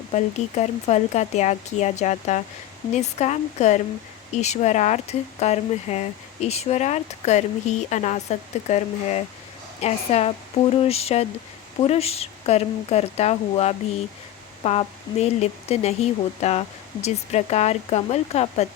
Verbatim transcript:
बल्कि कर्म फल का त्याग किया जाता। निष्काम कर्म ईश्वरार्थ कर्म है, ईश्वरार्थ कर्म ही अनासक्त कर्म है। ऐसा पुरुषद पुरुष कर्म करता हुआ भी पाप में लिप्त नहीं होता। जिस प्रकार कमल का पत्र